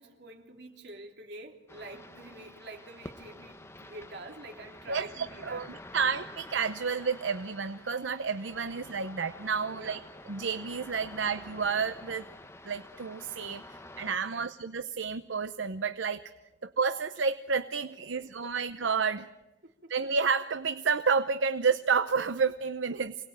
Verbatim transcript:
Just going to be chill today, like the way, like the way J P it does. Like I'm Yes, trying to like be uh, that. we can't be casual with everyone because not everyone is like that. Now, like J B is like that, you are with like two same, and I'm also the same person. But like the persons like Pratik is, oh my god. Then we have to pick some topic and just talk for fifteen minutes.